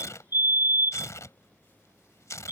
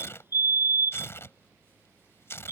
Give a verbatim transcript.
(no speech)